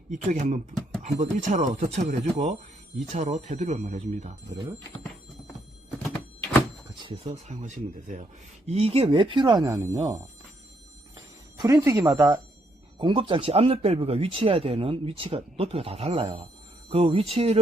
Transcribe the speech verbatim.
이쪽에 한번 한번 일 차로 접착을 해주고 이 차로 테두리를 한번 해줍니다. 이거를 같이 해서 사용하시면 되세요. 이게 왜 필요하냐면요, 프린트기마다 공급 장치 압력 밸브가 위치해야 되는 위치가 높이가 다 달라요. 그 위치를